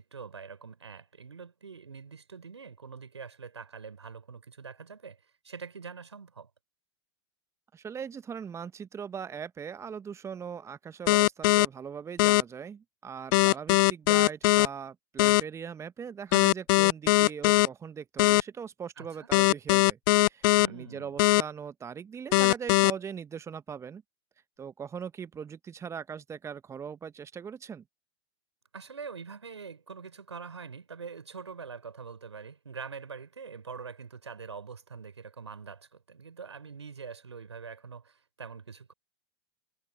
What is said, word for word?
চিত্র বা এরকম অ্যাপ এগুলো দিয়ে নির্দিষ্ট দিনে কোনো দিকে আসলে তাকালে ভালো কোনো কিছু দেখা যাবে? সেটা কি জানা সম্ভব? আসলে এই যে ধরেন মানচিত্র বা অ্যাপে আলো দূষণ ও আকাশের অবস্থানটা ভালোভাবেই জানা যায়। আর তারাভিত্তিক গাইড বা প্ল্যানেটেরিয়াম অ্যাপে দেখা যায় যে কোন দিকে ও কখন দেখতে হবে সেটাও স্পষ্টভাবে আচ্ছা। তারা দেখিয়ে দেয়। আর হুম। নিজের অবস্থান ও তারিখ দিলে দেখা যায় সহজেই নির্দেশনা পাবেন। তো কখনো কি প্রযুক্তি ছাড়া আকাশ দেখার ঘরোয়া উপায় চেষ্টা করেছেন? আসলে ওইভাবে কোনো কিছু করা হয়নি। তবে ছোটবেলার কথা বলতে পারি। গ্রামের বাড়িতে বড়রা কিন্তু চাঁদের অবস্থান দেখে এরকম আন্দাজ করতেন। কিন্তু আমি নিজে আসলে ওইভাবে এখনো তেমন কিছু